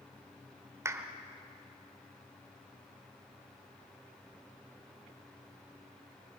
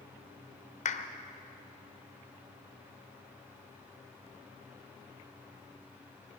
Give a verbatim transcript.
(no speech)